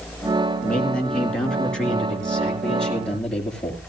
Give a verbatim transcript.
The maiden then came down from the tree and did exactly as she had done the day before.